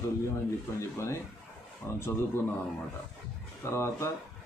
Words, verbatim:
తుల్యం అని చెప్పని చెప్పని మనం చదువుకున్నాం అనమాట. తర్వాత